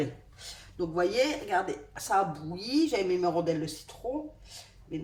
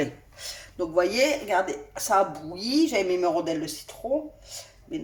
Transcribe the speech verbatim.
Donc vous voyez, regardez, ça a bouilli, j'avais mis mes rondelles de citron.